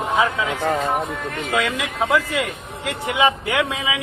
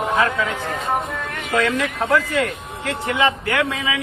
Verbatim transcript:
બહાર કરે છે. તો એમને ખબર છે કે છેલ્લા બે મહિનાની